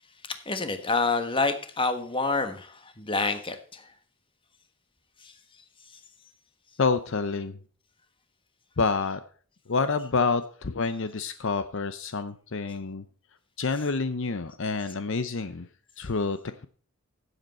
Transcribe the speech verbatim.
isn't it? Uh, like a warm blanket. Totally. But what about when you discover something genuinely new and amazing through tech